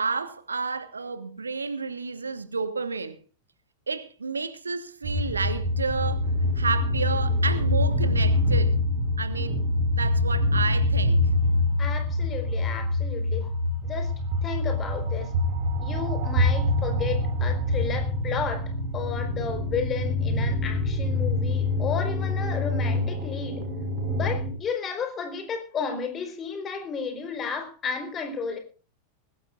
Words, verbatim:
laugh, our uh, brain releases dopamine. It makes us feel lighter, happier, and more connected. I mean, that's what I think. Absolutely, absolutely. Just think about this. You might forget a thriller plot or the villain in an action movie or even a romantic lead, but you never forget a comedy scene that made you laugh uncontrollably.